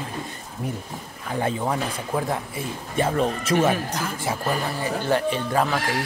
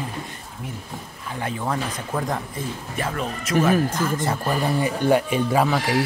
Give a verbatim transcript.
Mire, a la Johanna, ¿se acuerda? Ey, diablo, Chuga, uh-huh, sí, ¿se acuerdan el, el drama que hizo?